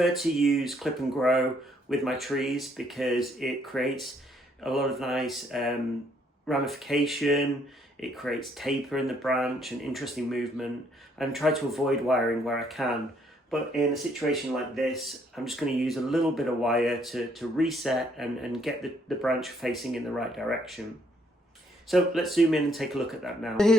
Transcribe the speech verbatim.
I prefer to use Clip and Grow with my trees because it creates a lot of nice um, ramification, it creates taper in the branch and interesting movement, and try to avoid wiring where I can. But in a situation like this, I'm just going to use a little bit of wire to, to reset and, and get the, the branch facing in the right direction. So let's zoom in and take a look at that now.